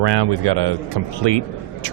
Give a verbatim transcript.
Around, we've got a complete